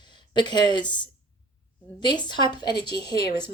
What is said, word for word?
because this type of energy here is